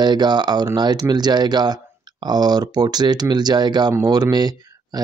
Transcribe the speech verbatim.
जाएगा और नाइट मिल जाएगा और पोर्ट्रेट मिल जाएगा मोर में।